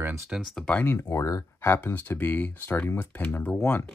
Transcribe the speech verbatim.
For instance, the binding order happens to be starting with pin number one.